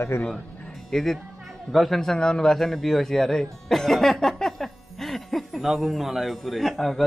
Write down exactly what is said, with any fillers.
फेरि यदि गर्लफ्रेन्डसँग आउनु भएको छ नि बिहोसिया रे नघुम्नु होला यो पुरै।